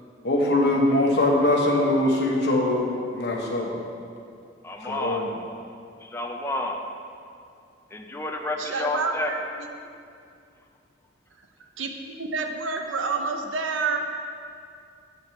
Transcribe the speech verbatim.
Hopefully the Most High blessing, we will see each other next Sunday. Amen. Shalom. Enjoy the rest Shalom. of y'all day. Keep that work. We're almost there.